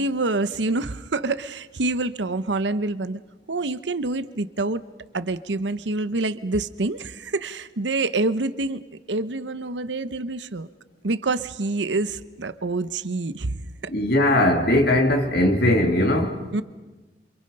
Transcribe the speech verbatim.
believers, you know, he will, Tom Holland will band, oh, you can do it without other equipment. He will be like this thing. They everything, everyone over there, they'll be shocked because he is the O G. Yeah, they kind of envy him, you know?